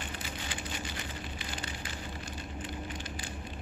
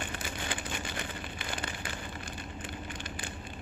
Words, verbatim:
(no speech)